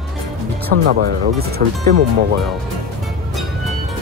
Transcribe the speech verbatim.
미쳤나봐요. 여기서 절대 못 먹어요.